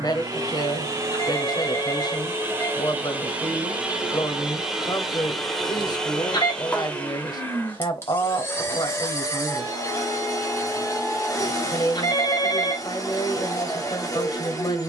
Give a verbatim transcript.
medical care, better sanitation, more abundant food, clothing, comfort, free school, and libraries have all acquired these needed. And it is primary and most important function of money.